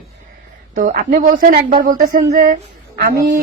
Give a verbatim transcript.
তো আপনি বলছেন একবার বলতেছেন যে আমি